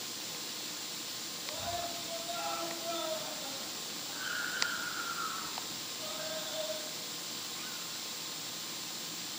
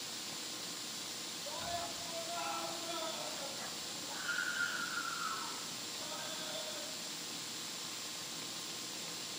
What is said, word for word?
(no speech)